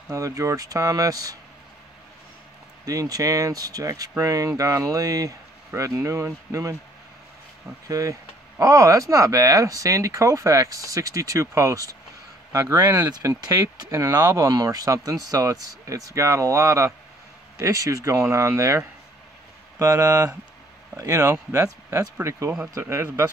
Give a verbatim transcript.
Another George Thomas, Dean Chance, Jack Spring, Don Lee, Fred Newman. Newman. Okay. Oh, that's not bad. Sandy Koufax, sixty-two post. Now, granted, it's been taped in an album or something, so it's it's got a lot of issues going on there. But uh, you know, that's that's pretty cool. That's a, there's the best